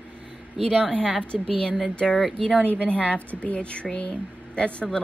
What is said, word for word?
You don't have to be in the dirt. You don't even have to be a tree. That's a little